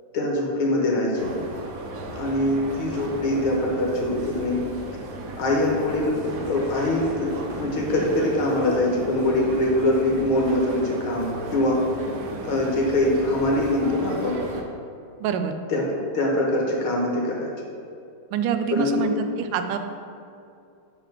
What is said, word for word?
त्या झोपडीमध्ये राहायचो आणि ती झोपडी त्या प्रकारची होती. आणि आई वडील आई म्हणजे कधीतरी कामाला जायची, पण वडील रेग्युलरली मोलमजुरीचे काम किंवा जे काही हमाली म्हणतो ना आपण, बरोबर. त्या त्या प्रकारची कामं ते करायचे. म्हणजे अगदी तर असं म्हणतात, की हाता